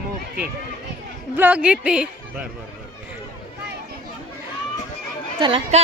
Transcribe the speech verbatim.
Okay blog घेते बर बर बर चला.